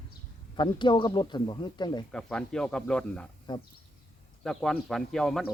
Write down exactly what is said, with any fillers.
ฝันเกี่ยวกับรถท่านบอกจังไดกับฝันเกี่ยวกับรถน่ะครับแต่ก่อนฝันเกี่ยวมัน